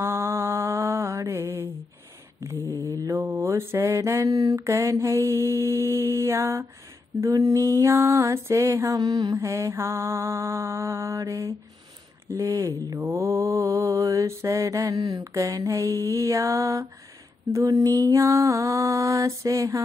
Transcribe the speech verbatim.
ले लो शरण कन्हैया, दुनिया से हम है हारे। ले लो शरण कन्हैया, दुनिया से हम